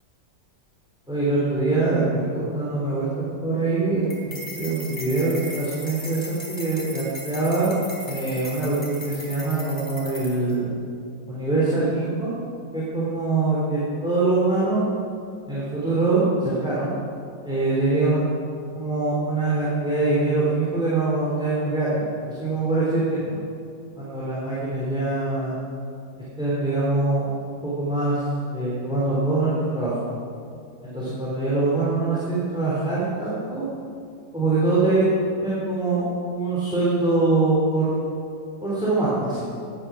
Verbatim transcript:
Oye, el otro día estuve dándome vueltas por ahí y vi un video que está súper interesante que planteaba eh, una cuestión que se llama como el Universal Income, que es como que todos los humanos en el futuro cercano eh, tendríamos como una cantidad de dinero fijo que no vamos a tener que crear. Así como por decirte, ¿no? Cuando las máquinas ya estén, digamos, un poco más eh, tomando todo nuestro trabajo. Entonces, cuando ya los humanos no necesiten trabajar tanto, como que todos deberían tener como un sueldo por, por ser humano, básicamente.